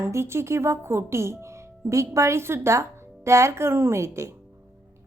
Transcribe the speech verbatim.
चांदीची किंवा खोटी भीकबाळीसुद्धा तयार करून मिळते.